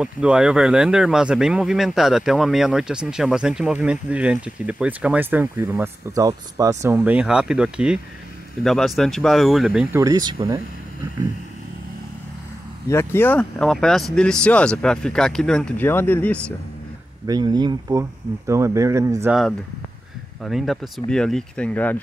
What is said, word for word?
do Overlander, mas é bem movimentado. Até uma meia-noite assim tinha bastante movimento de gente aqui. Depois fica mais tranquilo, mas os autos passam bem rápido aqui e dá bastante barulho, é bem turístico, né? E aqui, ó, é uma praça deliciosa. Para ficar aqui durante o dia é uma delícia. Bem limpo, então é bem organizado. Ah, nem dá para subir ali que tem grade.